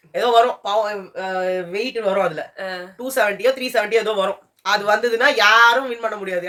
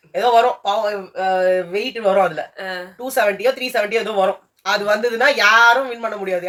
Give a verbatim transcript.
ஏதோ வரும் வெயிட் வரும் அதுல டூ செவன்ட்டியோ த்ரீ செவன்ட்டியோ ஏதோ வரும். அது வந்ததுன்னா யாரும் வின் பண்ண முடியாது.